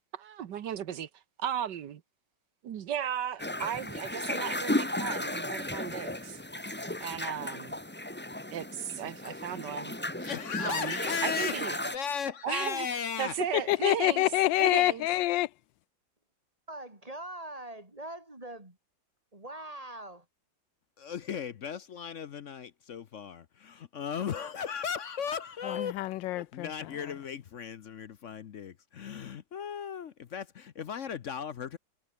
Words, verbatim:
Ah, my hands are busy. Um, yeah, I I guess I'm not hearing my cat. I'm trying to find dicks, and um, it's I I found one. Um, I can be. That's it. Thanks. Thanks. Oh my God, that's the wow. Okay, best line of the night so far. Um, one hundred percent. Not here to make friends. I'm here to find dicks. Ah, if that's if I had a dollar for her.